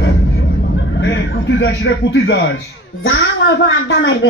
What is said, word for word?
এই কুতি যাস রে কুতি যাস যা অল্প আড্ডা মারবে